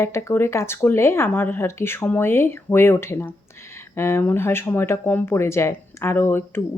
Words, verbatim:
একটা করে কাজ করলে আমার আর কি সময়ে হয়ে ওঠে না, মনে হয় সময়টা কম পড়ে যায়, আরও একটু